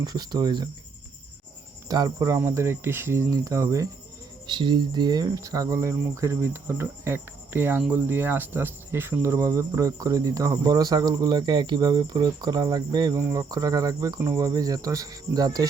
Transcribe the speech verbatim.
সুস্থ হয়ে যাবে। তারপর আমাদের একটি সিরিঞ্জ নিতে হবে। সিরিঞ্জ দিয়ে ছাগলের মুখের ভিতর একটি আঙ্গুল দিয়ে আস্তে আস্তে সুন্দরভাবে প্রয়োগ করে দিতে হবে। বড় ছাগলগুলোকে একইভাবে প্রয়োগ করা লাগবে এবং লক্ষ্য রাখা লাগবে কোনোভাবে যাতে যাতে